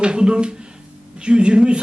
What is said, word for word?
Okudum. iki yüz yirmi üç